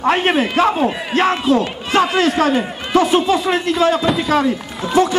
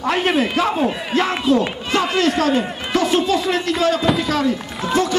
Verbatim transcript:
A ideme, Gabo, Janko, zatlieskajme. To sú poslední dvaja pretekári.